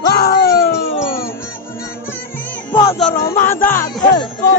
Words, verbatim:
Oh! Bota Romada!